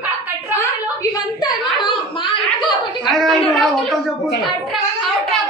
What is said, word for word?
ఇవంతా